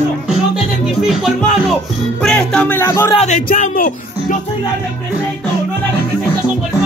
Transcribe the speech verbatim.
No te identifico, hermano. Préstame la gorra de chamo. Yo soy la represento, no la represento como hermano.